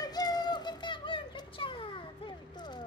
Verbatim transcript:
You get that one. Good job. Very good.